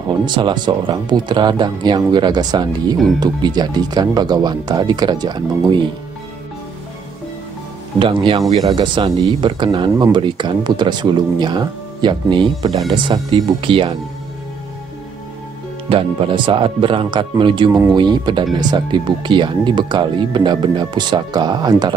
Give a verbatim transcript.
salah seorang putra Dang Hyang Wiragasandi untuk dijadikan Bagawanta di kerajaan Mengui. Dang Hyang Wiragasandi berkenan memberikan putra sulungnya, yakni Pedadas Sakti Bukian. Dan pada saat berangkat menuju Mengui, Pedadas Sakti Bukian dibekali benda-benda pusaka antara